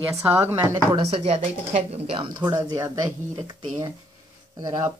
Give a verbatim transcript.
या साग मैंने थोड़ा सा ज़्यादा ही रखा है क्योंकि हम थोड़ा ज़्यादा ही रखते हैं। अगर आप